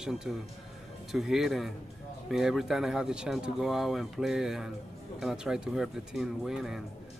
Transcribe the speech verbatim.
to to hit, and I mean, every time I have the chance to go out and play and kind of try to help the team win, and